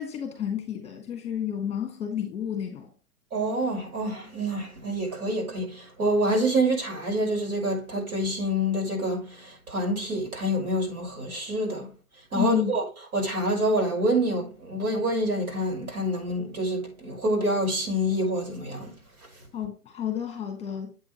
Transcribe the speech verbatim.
这个团体的，就是有盲盒礼物那种。哦哦，那那也可以也可以，我我还是先去查一下，就是这个他追星的这个团体，看有没有什么合适的。然后如嗯，果我查了之后，我来问你，我问问一下，你看看能不能就是会不会比较有新意或者怎么样？好好的好的，